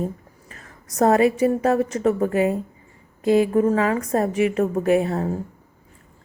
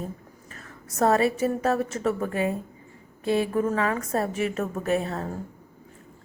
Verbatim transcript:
ਸਾਰੇ ਚਿੰਤਾ ਵਿੱਚ ਡੁੱਬ ਗਏ ਕਿ ਗੁਰੂ ਨਾਨਕ ਸਾਹਿਬ ਜੀ ਡੁੱਬ ਗਏ ਹਨ।